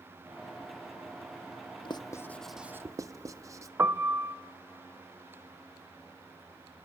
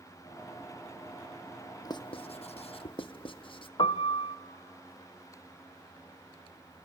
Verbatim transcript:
(no speech)